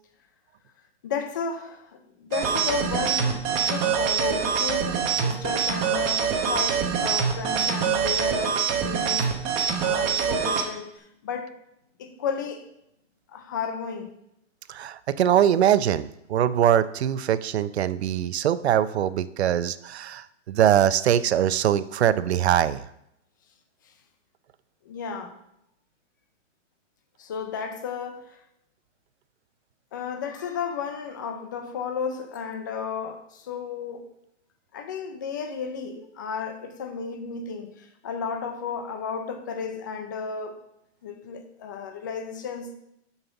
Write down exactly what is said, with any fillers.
That's a that's the one big positive. Sharing experiences and uh, talking with uh, friends and share uh, experience uh, so different, but equally harrowing. I can only imagine. World War two fiction can be so powerful because the stakes are so incredibly high. Yeah. So that's a uh, that's the one of the follows, and uh, so I think they really are. It's a made me think a lot of uh, about the courage and uh, repl- uh, realizations